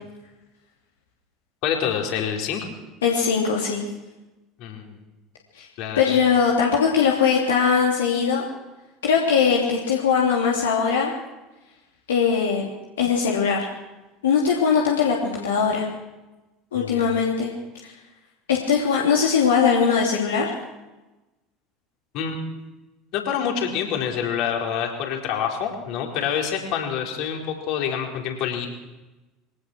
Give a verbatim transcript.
¿Cuál de todos? ¿El cinco? El cinco sí. Mm, claro. Pero tampoco es que lo juegue tan seguido. Creo que el que estoy jugando más ahora eh, es de celular. No estoy jugando tanto en la computadora últimamente. Estoy jugando, no sé si jugás de alguno de celular. Mm, no paro mucho el tiempo en el celular, la verdad, es por el trabajo, ¿no? Pero a veces cuando estoy un poco, digamos, con tiempo libre